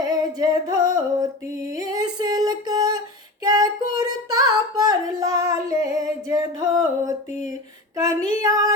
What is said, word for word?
जे धोती सिल्क के कुर्ता पर लाले जे धोती कनिया